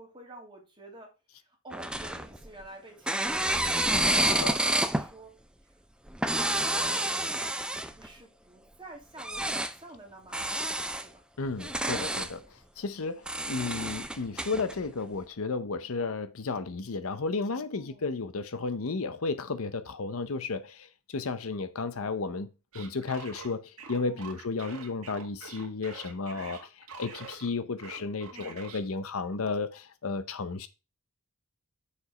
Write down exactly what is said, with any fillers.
会让我觉得，哦，我的运气原来被牵说，不是不再像我想象的那么好，嗯，是的，是的。其实你你说的这个，我觉得我是比较理解。然后另外的一个，有的时候你也会特别的头疼，就是就像是你刚才我们我们就开始说，因为比如说要用到一些什么 A P P 或者是那种那个银行的呃程序。